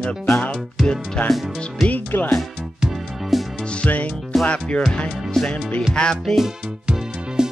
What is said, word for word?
about good times. Be glad. Sing, clap your hands, and be happy.